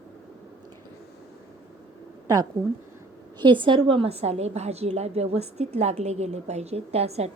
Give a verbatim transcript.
टाकून हे सर्व मसाले भाजीला व्यवस्थित लागले गेले पाहिजेत. त्यासाठी